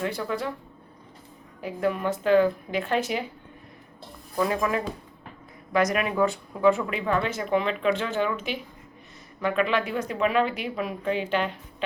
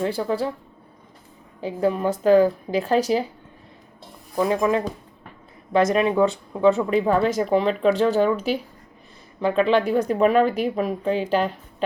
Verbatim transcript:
જોઈ શકો છો એકદમ મસ્ત દેખાય છે. કોને કોને બાજરાની ગોળ ગોળસોપડી ભાવે છે કોમેન્ટ કરજો જરૂરથી. મારે કેટલા દિવસથી બનાવી હતી પણ કંઈ ટા